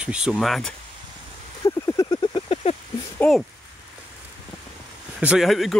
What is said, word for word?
Makes me so mad. Oh! It's like how to go